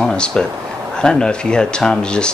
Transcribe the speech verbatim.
honest, but I don't know if you had time to just